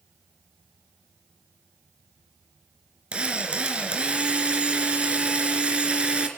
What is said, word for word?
(no speech)